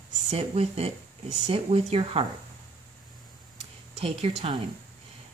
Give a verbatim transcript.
Sit with it. Sit with your heart. Take your time.